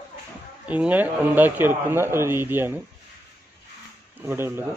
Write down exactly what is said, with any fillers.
ഇങ്ങനെ ഉണ്ടാക്കിയെടുക്കുന്ന ഒരു രീതിയാണ് ഇവിടെ ഉള്ളത്.